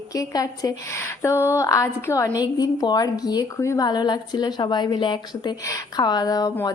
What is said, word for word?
Cake কাটছে। তো আজকে অনেক দিন পর গিয়ে খুবই ভালো লাগছিল, সবাই মিলে একসাথে খাওয়া দাওয়া মজা